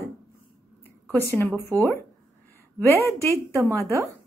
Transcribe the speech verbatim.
Question number four. Where did the mother